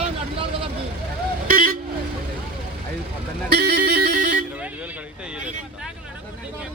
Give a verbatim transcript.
ఐదు పద్దెనిమిది ఇరవై ఐదు వేలు కడిగితే